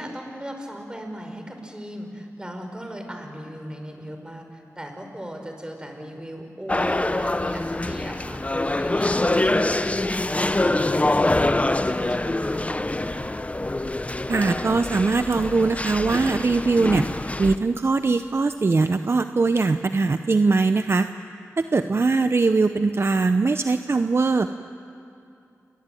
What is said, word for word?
ต้องเลือกซอฟต์แวร์ใหม่ให้กับทีม แล้วเราก็เลยอ่านรีวิวในเน็ตเยอะมาก แต่ก็กลัวจะเจอแต่รีวิวโอ้ค่ะก็สามารถลองดูนะคะว่ารีวิวเนี่ยมีทั้งข้อดีข้อเสียแล้วก็ตัวอย่างปัญหาจริงไหมนะคะ ถ้าเกิดว่ารีวิวเป็นกลางไม่ใช้คำเวอร์